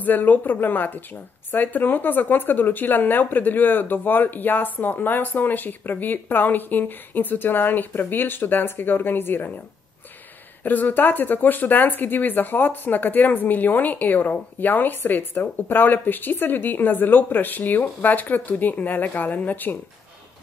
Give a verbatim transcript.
zelo problematična, saj trenutno zakonska določila ne opredeljujejo dovolj jasno najosnovnejših pravil, pravnih in institucionalnih pravil študentskega organiziranja. Rezultat je tako študentski divji zahod, na katerem z milijoni evrov javnih sredstev upravlja peščica ljudi na zelo vprašljiv, večkrat tudi nelegalen način.